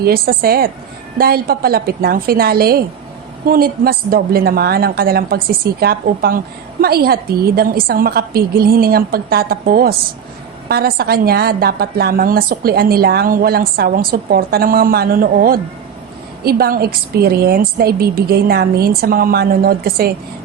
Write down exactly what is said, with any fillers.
years sa set dahil papalapit na ang finale. Ngunit mas doble naman ang kanilang pagsisikap upang maihatid ang isang makapigil hiningang pagtatapos. Para sa kanya, dapat lamang nasuklian nila ang walang sawang suporta ng mga manonood. Ibang experience na ibibigay namin sa mga manonood kasi